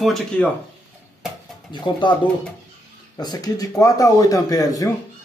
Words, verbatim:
Fonte aqui, ó, de computador. Essa aqui de quatro a oito amperes, viu?